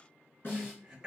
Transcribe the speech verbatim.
(no speech)